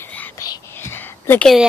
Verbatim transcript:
Look at that.